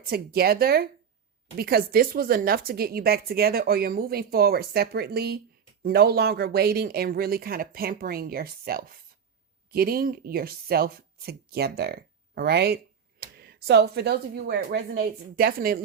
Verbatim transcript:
together because this was enough to get you back together, or you're moving forward separately, no longer waiting and really kind of pampering yourself, getting yourself together. All right. So for those of you where it resonates, definitely